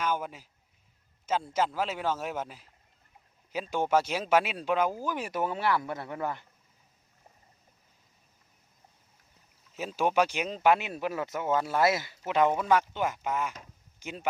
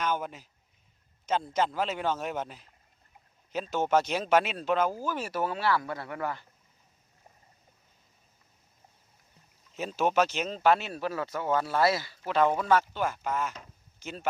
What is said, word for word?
าววันนี้จันจันว่าเลยพี่น้องเอ้ยวันนี้เห็นตัวปลาเข็งปลานิ่นพวกเราอู้มีตัวงามๆเพื่อนเพื่อนว่าเห็นตัวปลาเข็งปลานิ่นเพื่อนหลดสะอ่อนไหลผู้เฒ่าเพื่อนมักตัวปลากินปลา